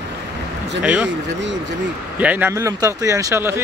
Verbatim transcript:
جميل. أيوة. جميل جميل يعني نعمل لهم تغطية إن شاء الله فيه.